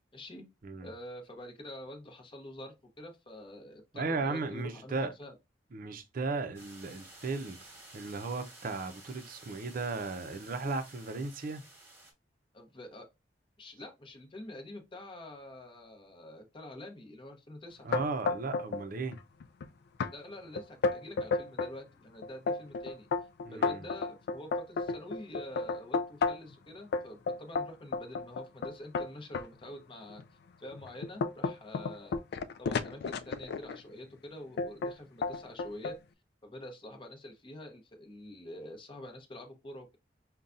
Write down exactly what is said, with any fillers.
ماشي. مم. آه فبعد كده والده حصل له ظرف وكده، فاضطر ايوه يا ان هو عم، يجيله مش محامي ده دافع. مش ده ال- الفيلم اللي هو بتاع بطولة اسمه ايه ده، اللي راح لعب في فالنسيا. ف- آه، مش لا مش الفيلم القديم بتاع بتاع العالمي اللي هو ألفين وتسعة. اه لا، امال ايه؟ لا لا لا، لسه هجي لك على الفيلم ده دلوقتي، انا ده ده فيلم تاني. فالواد مم. ده هو في فتره الثانوي آه، والده فلس وكده، فطبعا راح من بدل ما هو في مدرسه انترناشونال ومتعود مع فئه معينه، راح آه، طبعا اماكن تانية كده عشوائيات وكده، و- ودخل في مدرسه عشوائيات. فبدأ الصراحه مع الناس اللي فيها الف- ال- الصراحه مع ناس بيلعبوا كوره وكده.